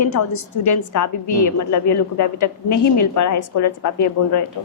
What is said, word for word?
ten thousand students का अभी भी मतलब ये लोग को अभी तक नहीं मिल पा रहा है स्कॉलरशिप, आप ये बोल रहे तो